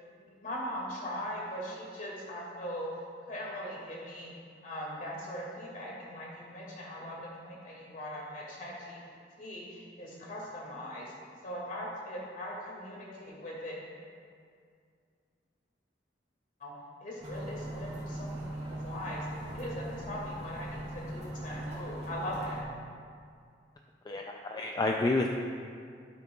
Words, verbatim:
My mom tried, but she just, I feel, couldn't really give me, um, that sort of feedback, and like you mentioned, I love the point that you brought up that ChatGPT is customized. So if I if I communicate with it now, it's real it's literally so many people's lives. It is gonna tell me what I need to do to improve. I love that. Yeah, I, I agree with